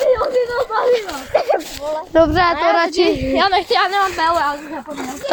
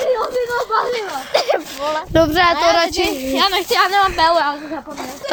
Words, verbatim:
Dobra, to raczej... Ja, ja nemám P L, ale zapomněl.